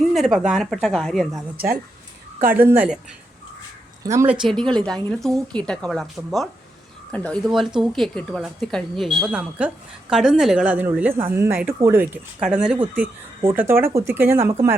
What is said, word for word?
പിന്നൊരു പ്രധാനപ്പെട്ട കാര്യം എന്താണെന്ന് വെച്ചാൽ കടുന്നൽ. നമ്മൾ ചെടികൾ ഇതാ ഇങ്ങനെ തൂക്കിയിട്ടൊക്കെ വളർത്തുമ്പോൾ കണ്ടോ, ഇതുപോലെ തൂക്കിയൊക്കെ ഇട്ട് വളർത്തി കഴിഞ്ഞ് കഴിയുമ്പോൾ നമുക്ക് കടുന്നലുകൾ അതിനുള്ളിൽ നന്നായിട്ട് കൂടി വയ്ക്കും. കടുന്നൽ കുത്തി കൂട്ടത്തോടെ കുത്തിക്കഴിഞ്ഞാൽ നമുക്ക്